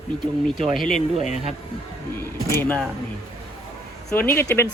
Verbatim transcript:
มีจงมีจอยให้เล่นด้วยนะครับนี่เท่มากนี่ส่วนนี้ก็จะเป็น